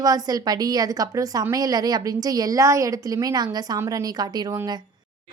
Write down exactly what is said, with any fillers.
வாசல் படி, அதுக்கப்புறம் சமையலறை அப்படின்ட்டு எல்லா இடத்துலையுமே நாங்கள் சாம்பிராணி காட்டிடுவோங்க.